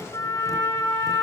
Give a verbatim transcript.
(no speech)